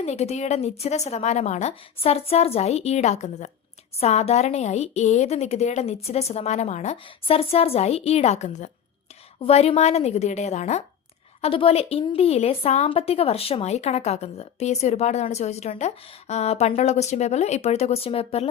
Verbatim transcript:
നികുതിയുടെ നിശ്ചിത ശതമാനമാണ് സർചാർജായി ഈടാക്കുന്നത്. സാധാരണയായി ഏത് നികുതിയുടെ നിശ്ചിത ശതമാനമാണ് സർചാർജായി ഈടാക്കുന്നത്? വരുമാന നികുതിയുടേതാണ്. അതുപോലെ ഇന്ത്യയിലെ സാമ്പത്തിക വർഷമായി കണക്കാക്കുന്നത്. പി എസ് സി ഒരുപാട് തവണ ചോദിച്ചിട്ടുണ്ട്. പണ്ടുള്ള ക്വസ്റ്റ്യൻ പേപ്പറിലും ഇപ്പോഴത്തെ ക്വസ്റ്റ്യൻ പേപ്പറിലും